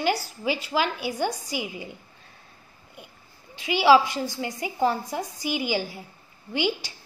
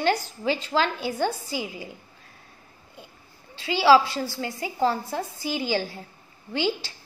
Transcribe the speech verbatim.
is which one is a cereal? Three options में से कौन सा सीरियल है? wheat,